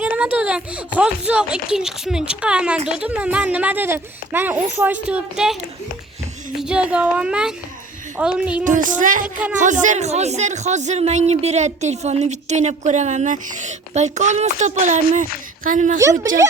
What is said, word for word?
Nima dedim? Hozir ikkinchi qismini chiqaraman dedim. Men nima dedim? Mana o'n foiz turibdi. Videoga olaman. Do'stlar, hozir hozir hozir menga beradi telefonni, bitta o'ynab ko'raman. Men balki olmos topalarman. Qani Mahmudjon.